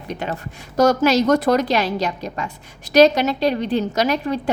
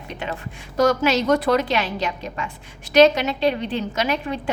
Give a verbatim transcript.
की तरफ। तो अपना ईगो छोड़ के आएंगे आपके पास। Stay connected with in, connect with